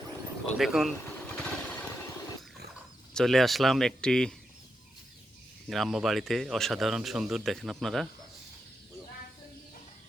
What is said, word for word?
দেখুন চলে আসলাম একটি গ্রাম্য বাড়িতে, অসাধারণ সুন্দর, দেখেন আপনারা।